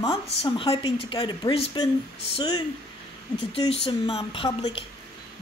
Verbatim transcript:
months. I'm hoping to go to Brisbane soon and to do some um, public